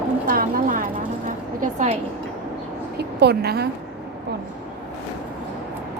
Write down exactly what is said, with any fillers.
น้ำตาลละลายแล้วนะคะเราจะใส่พริกป่นนะคะป่น